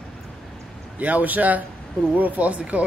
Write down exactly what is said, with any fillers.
Y'all was shy. Who the world falsely called